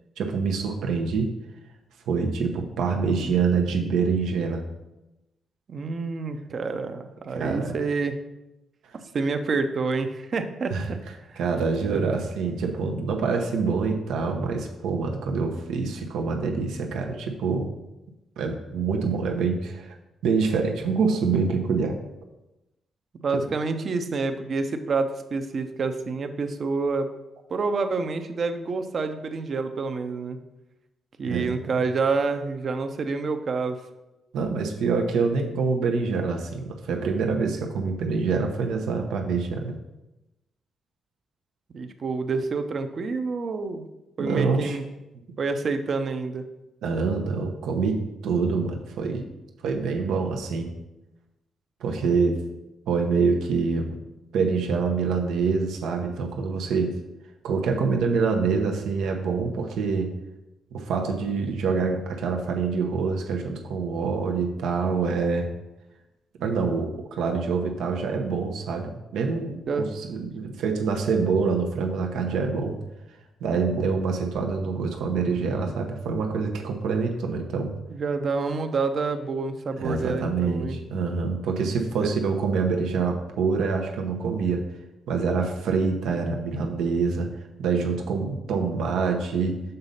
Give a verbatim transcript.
Tipo, me surpreendi. Foi tipo parmegiana de berinjela. Hum, cara, aí Cara, você, você me apertou, hein? cara, juro, assim, tipo, não parece bom e tal, mas, pô, mano, quando eu fiz, ficou uma delícia, cara. Tipo, é muito bom, é bem, bem diferente, um gosto bem peculiar. Basicamente isso, né? Porque esse prato específico assim, a pessoa provavelmente deve gostar de berinjela, pelo menos, né? Que no É. caso já, já não seria o meu caso. Não, mas pior que eu nem como berinjela assim, mano. Foi a primeira vez que eu comi berinjela, foi nessa parmegiana. E tipo, desceu tranquilo ou foi meio Não, que foi aceitando ainda? não, não, comi tudo, mano. Foi, foi bem bom, assim, porque foi meio que berinjela milanesa, sabe? Então, quando você. Qualquer comida milanesa, assim, é bom porque o fato de jogar aquela farinha de rosca junto com o óleo e tal é. Ah, não, o claro de ovo e tal já é bom, sabe? Mesmo Já, os- feito na cebola, no frango, na carne já é bom. Daí deu uma acentuada no gosto com a berinjela, sabe? Foi uma coisa que complementou, então. já dá uma mudada boa no sabor dela, então, Exatamente. hein? Aham. Porque se fosse eu comer a berinjela pura, eu acho que eu não comia. Mas era frita, era milanesa, daí junto com tomate.